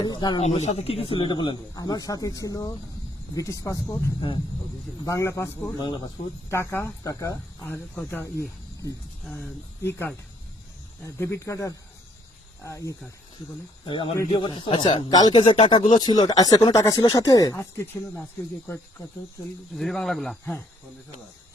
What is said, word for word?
আমার সাথে কি কি ছিল এটা বলেন। আমার সাথে ছিল ব্রিটিশ পাসপোর্ট, হ্যাঁ বাংলা পাসপোর্ট, বাংলা পাসপোর্ট, টাকা টাকা আর কয়টা ইয়ে ই কার্ড, ডেবিট কার্ড আর ইয়ে কার্ড কি বলে। আচ্ছা কালকে যে টাকাগুলো ছিল, আজকে কোনো টাকা ছিল সাথে? আজকে ছিল না, আজকে যে কত চল্লিশ বাংলাগুলা, হ্যাঁ